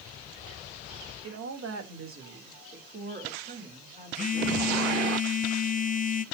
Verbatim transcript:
In all that misery, the poor attorney had to